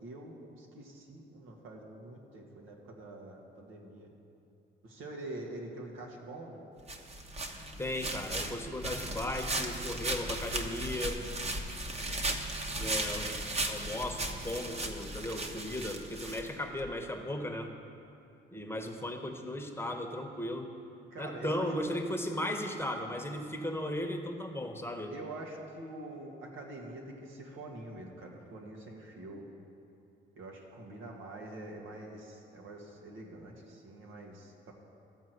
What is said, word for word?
Eu esqueci não faz muito tempo, foi na época da pandemia. O seu, ele, ele tem um encaixe bom? Tem, cara. Eu consigo andar de bike, correr, vou pra academia, é, almoço, como, entendeu? Comida, porque tu mete a cabeça, mexe a boca, né? E, mas o fone continua estável, tranquilo. Cara, então, eu gostaria que fosse mais estável, mas ele fica na orelha, então tá bom, sabe? Eu acho que o a academia tem que ser foninho mesmo, cara. Foninho sem fio. Eu acho que combina mais, é, é mais, é mais elegante, assim, é mais